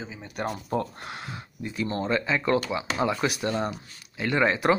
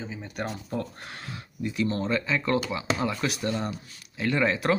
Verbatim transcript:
vi metterà un po' di timore. Eccolo qua. Allora, questo è, la, è il retro,